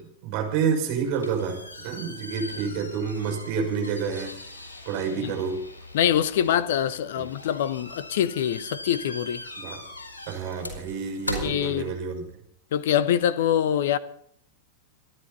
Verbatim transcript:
बातें सही करता था ना, कि ठीक है तुम मस्ती अपनी जगह है, पढ़ाई भी करो। नहीं, उसकी बात अ, स- अ, मतलब हम अच्छी थी, सच्ची थी पूरी। बात, हाँ भाई, ये तो मानने कि वाली बात है। क्योंकि अभी तक वो यार